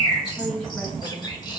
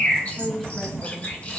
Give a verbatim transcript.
Childish method.